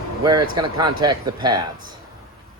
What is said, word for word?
where it's going to contact the pads.